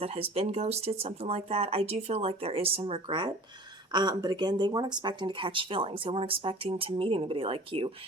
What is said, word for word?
that has been ghosted, something like that. I do feel like there is some regret. Um, but again, they weren't expecting to catch feelings. They weren't expecting to meet anybody like you.